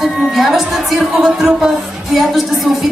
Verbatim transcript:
Вдъхновяваща циркова трупа, която ще се опита